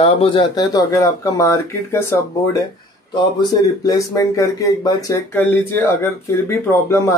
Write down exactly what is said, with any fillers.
खराब हो जाता है। तो अगर आपका मार्केट का सब बोर्ड है तो आप उसे रिप्लेसमेंट करके एक बार चेक कर लीजिए। अगर फिर भी प्रॉब्लम